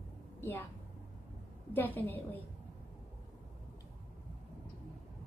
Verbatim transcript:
Yeah, definitely.